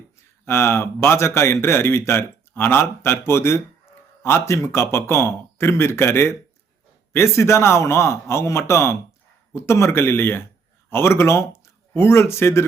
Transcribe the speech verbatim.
பாஜக என்று அறிவித்தார். ஆனால் தற்போது அதிமுக பக்கம் திரும்பி இருக்காரு. பேசிதானே ஆகணும், அவங்க மட்டும் உத்தமர்கள் இல்லையே, அவர்களும் ஊழல் செய்து